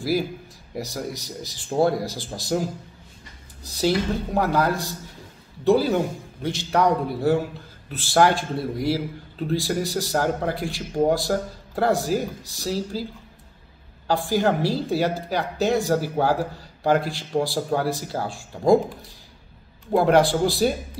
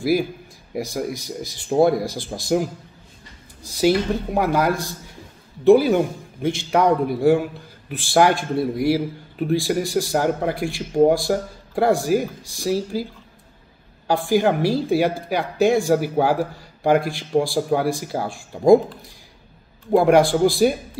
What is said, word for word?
ver essa, essa história, essa situação, sempre com uma análise do leilão, do edital do leilão, do site do leiloeiro. Tudo isso é necessário para que a gente possa trazer sempre a ferramenta e a, a tese adequada para que a gente possa atuar nesse caso, tá bom? Um abraço a você.